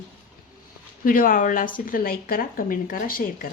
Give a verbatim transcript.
Video आवडला असेल तर लाईक करा, कमेंट करा, शेअर करा.